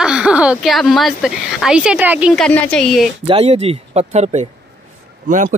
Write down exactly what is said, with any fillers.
क्या मस्त, ऐसे ट्रैकिंग करना चाहिए। जाइए जी पत्थर पे, मैं आपको